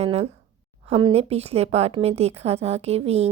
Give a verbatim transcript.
Channel. हमने पिछले part में देखा था कि विंग